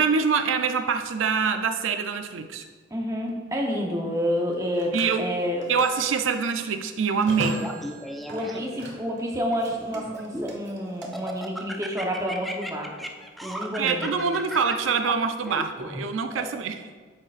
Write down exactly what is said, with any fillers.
É a mesma, é a mesma parte da, da série da Netflix. Uhum. É lindo. Eu, eu, e eu, é... eu assisti a série da Netflix e eu amei. O One Piece, o One Piece é uma, uma, um, um anime que me fez chorar pela morte do barco. É, todo mundo me fala que chora pela morte do barco. Eu não quero saber.